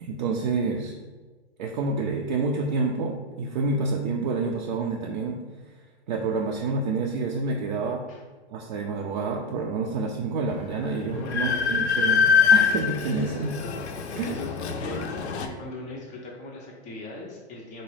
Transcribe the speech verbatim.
Entonces, es como que le dediqué mucho tiempo y fue mi pasatiempo el año pasado donde también la programación la tenía así, a veces me quedaba hasta de madrugada, programando hasta las cinco de la mañana y yo, no, tengo sueño. ¿Qué tienes? Cuando uno disfruta como las actividades, el tiempo